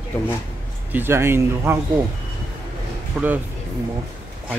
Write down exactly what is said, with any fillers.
또 뭐 디자인도 하고 프로 뭐